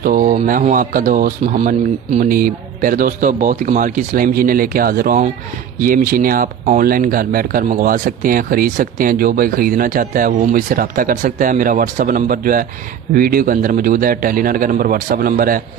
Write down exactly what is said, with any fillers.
तो मैं हूं आपका दोस्त मोहम्मद मुनीब। प्यारे दोस्तों, बहुत ही कमाल की सिलाई मशीनें लेके हाजिर हुआ हूँ। ये मशीनें आप ऑनलाइन घर बैठकर मंगवा सकते हैं, ख़रीद सकते हैं। जो भाई ख़रीदना चाहता है वो मुझसे रब्ता कर सकता है। मेरा व्हाट्सअप नंबर जो है वीडियो के अंदर मौजूद है, टेलीनॉर का नंबर व्हाट्सअप नंबर है।